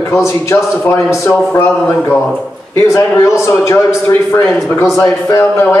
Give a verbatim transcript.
because he justified himself rather than God. He was angry also at Job's three friends because they had found no